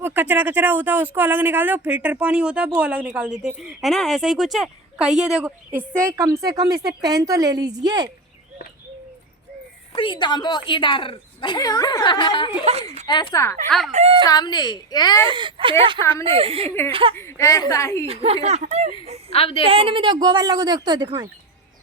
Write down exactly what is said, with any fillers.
वो कचरा कचरा होता है उसको अलग निकाल दो, फिल्टर पानी होता है वो अलग निकाल देते है ना, ऐसा ही कुछ है। कहिए देखो, इससे कम से कम इससे पेन तो ले लीजिए। दामो इधर ऐसा, अब सामने ऐसे सामने ऐसा ही। अब देखो पेन में देखो गोबर लगो, देख तो दिखाएं